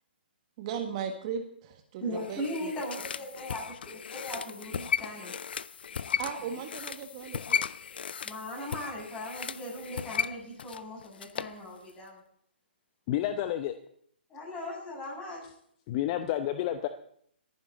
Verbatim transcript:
Girl, my trip to Japan. Lakini itakuwa ya kufikiria ya kudurukana. Ah, umanta na jetu wale kwa. Maana maarifa hadi ruke kana na jito most of the time au bidam. Binata lege. Hello, salama. Binata gabila ta.